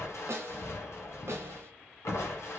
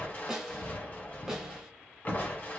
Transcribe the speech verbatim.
(no speech)